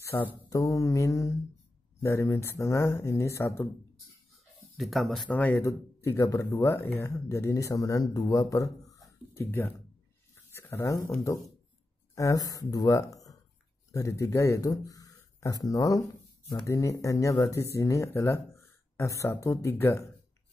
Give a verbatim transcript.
satu min dari min setengah, ini satu ditambah setengah yaitu tiga per dua ya. Jadi ini sama dengan dua per tiga. Sekarang untuk F dua dari tiga yaitu F nol, berarti ini N nya berarti sini adalah F satu tiga.